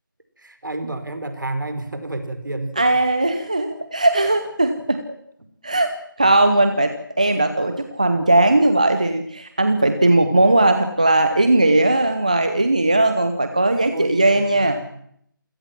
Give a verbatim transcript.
Anh bảo em đặt hàng anh sẽ phải trả tiền. À. Không, anh phải em đã tổ chức hoành tráng như vậy thì anh phải tìm một món quà thật là ý nghĩa, ngoài ý nghĩa ra còn phải có giá trị Ôi, cho em nha.